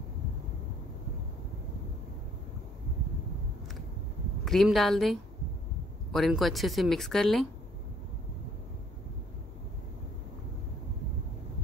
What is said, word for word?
Cream डाल दें और इनको अच्छे से मिक्स कर लें।